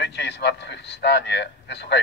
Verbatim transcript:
Życie i zmartwychwstanie. Wysłuchaj